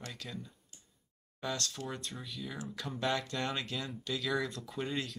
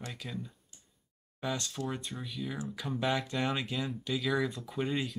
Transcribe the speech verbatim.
I can fast forward through here, come back down again, big area of liquidity. You can